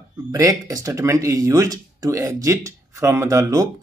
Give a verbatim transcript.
break statement is used to exit from the loop.